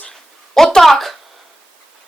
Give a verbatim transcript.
Отак.